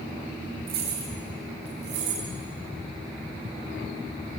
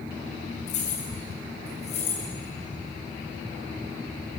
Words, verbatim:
(no speech)